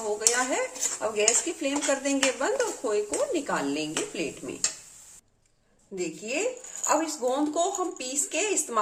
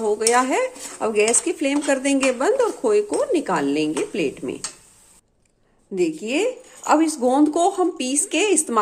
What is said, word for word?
हो गया है। अब गैस की फ्लेम कर देंगे बंद और खोए को निकाल लेंगे प्लेट में। देखिए अब इस गोंद को हम पीस के इस्तेमाल